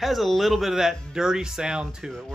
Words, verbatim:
has a little bit of that dirty sound to it.